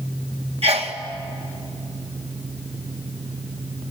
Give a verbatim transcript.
(no speech)